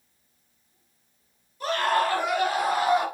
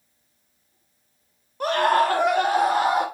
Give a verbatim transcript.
(no speech)